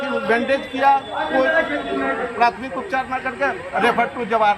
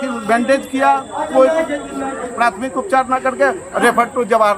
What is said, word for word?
bandage किया, कोई प्राथमिक उपचार न करके रेफर टू जवाहर